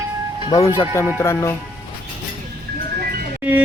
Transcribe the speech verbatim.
बघू शकता मित्रांनो.